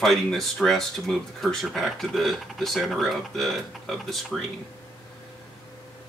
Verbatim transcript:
fighting the stress to move the cursor back to the, the center of the, of the screen.